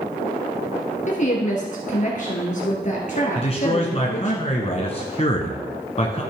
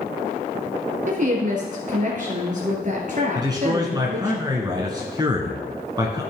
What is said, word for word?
If he had missed connections with that track, it destroys my primary right of security by